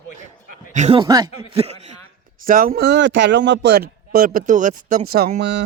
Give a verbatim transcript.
สองมือถ้าลงมาเปิดเปิดประตูก็ต้องสองมือ